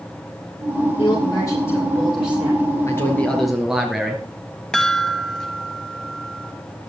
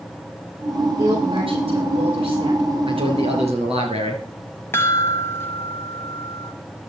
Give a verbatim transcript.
The old merchant took a bolder step. I joined the others in the library.